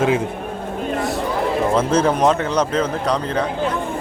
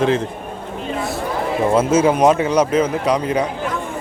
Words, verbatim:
இருக்குது. இப்போ வந்து நம்ம மாட்டுங்கள்லாம் அப்படியே வந்து காமிக்கிறேன்.